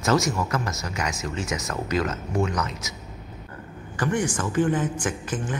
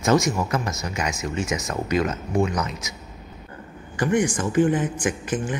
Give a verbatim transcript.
就好似我今日想介紹呢隻手錶啦 ，Moonlight。咁呢隻手錶咧，直徑咧